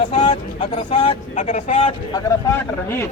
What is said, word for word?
अकरा साठ अकरा साठ अकरा साठ रहीस